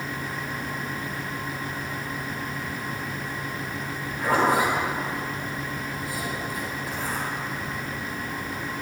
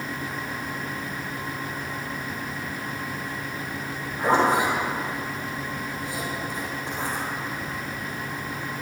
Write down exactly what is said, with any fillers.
(no speech)